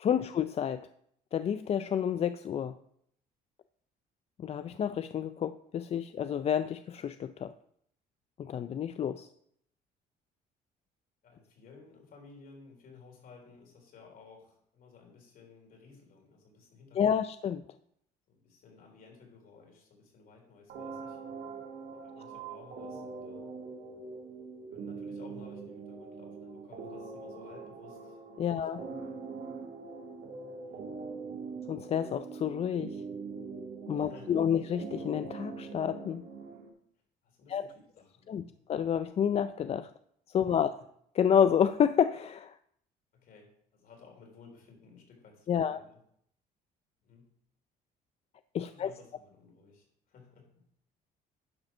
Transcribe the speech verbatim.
Grundschulzeit, da lief der schon um sechs Uhr. Und da habe ich Nachrichten geguckt, bis ich also, während ich gefrühstückt habe. Und dann bin ich los. Ja, in vielen Familien, in vielen Haushalten ist das ja auch immer so ein bisschen Berieselung, ne, so 'n bisschen Ja, Hintergrund, stimmt. so 'n bisschen Ambiente-Geräusch, so 'n bisschen White Noise mäßig. Ich glaube, manche brauchen das und, äh können natürlich auch Nachrichten, die im Hintergrund laufen, dann bekommt man das immer so halb bewusst mit. Ja. Sonst wär's auch zu ruhig. Und man kann auch nicht richtig in den Tag starten. Das ist so 'n Ja, bisschen das Typsache, ne? stimmt. Darüber habe ich nie nachgedacht. So war's. Genauso. Okay, also, hat auch mit Wohlbefinden 'n Stück weit zu tun Ja. bei dir? Mhm. Ich Manchmal wird weiß das noch. irgendwann unruhig.